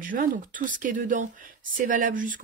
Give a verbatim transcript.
juin. Donc tout ce qui est dedans, c'est valable jusqu'au